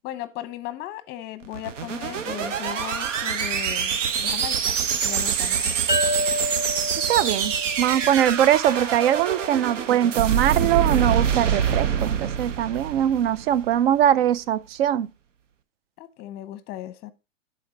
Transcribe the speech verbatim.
Bueno, por mi mamá eh, voy a poner el juego de, de Jamaica, que a ella le encanta. Está bien, vamos a poner por eso, porque hay algunos que no pueden tomarlo o no gusta el refresco, entonces también es una opción, podemos dar esa opción. Ok, me gusta esa.